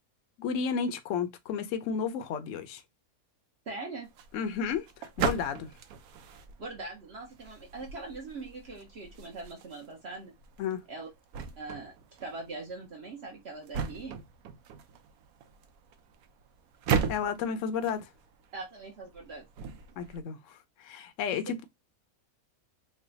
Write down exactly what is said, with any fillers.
Guria, nem te conto. Comecei com um novo hobby hoje. Sério? Uhum. Bordado. Bordado? Nossa, tem uma amiga... Aquela mesma amiga que eu tinha te comentado uma semana passada, uhum. ela uh, que tava viajando também, sabe? Que ela é daqui. Ela também faz bordado. Ela também faz bordado. Ai, que legal. É, tipo...